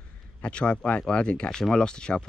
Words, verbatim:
had tri- I, well, I didn't catch them, I lost the chub.